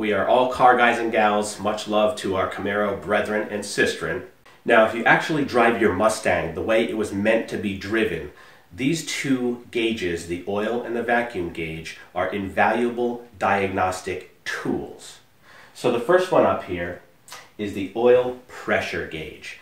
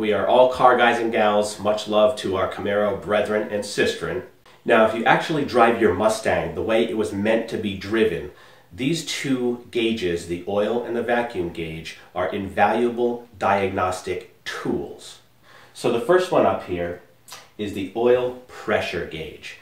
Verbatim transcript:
We are all car guys and gals. Much love to our Camaro brethren and sistren. Now, if you actually drive your Mustang the way it was meant to be driven, these two gauges, the oil and the vacuum gauge, are invaluable diagnostic tools. So the first one up here is the oil pressure gauge.